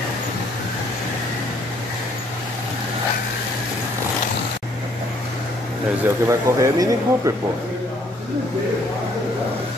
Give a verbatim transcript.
Mas é o que vai correr é Mini Cooper, pô.